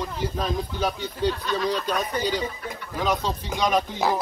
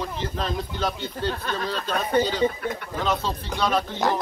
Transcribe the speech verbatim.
Vietnam, Mister Lapis, Pepsi, I'm here to say this. And I saw Figana to you.